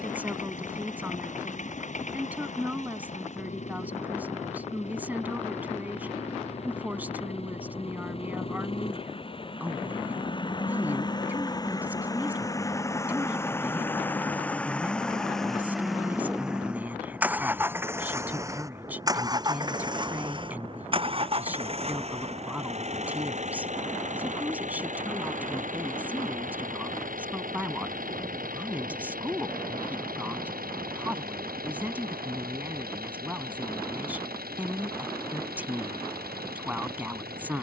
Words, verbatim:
captured several defeats on their trip, and took no less than thirty thousand prisoners, whom he sent over to Asia and forced to enlist in the army of Armenia. Oh, William, do not be displeased with me. Do not forbid it. As soon as the old man had said it, she took courage and began to pray and weep as she filled the little bottle with her tears. Suppose it should turn out to obey Simeon took off, spoke Bywater. On into school, he thought, haughtily, resenting the familiarity as well as the obligation. Henry of thirteen, twelve gallant sons.